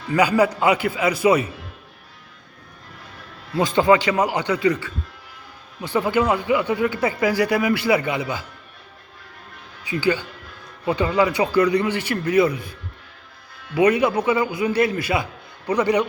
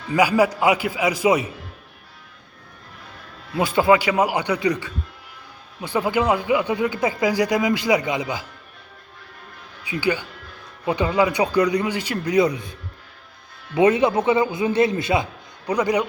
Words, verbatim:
Mehmet Akif Ersoy, Mustafa Kemal Atatürk. Mustafa Kemal Atatürk'ü pek benzetememişler galiba. Çünkü fotoğraflarını çok gördüğümüz için biliyoruz. Boyu da bu kadar uzun değilmiş ha. Burada biraz